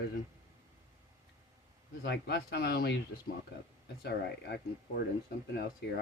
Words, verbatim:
It's like last time I only used a small cup. That's alright. I can pour it in something else here.